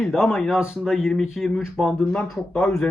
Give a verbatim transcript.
değildi ama yine aslında yirmi iki yirmi üç bandından çok daha üzerinde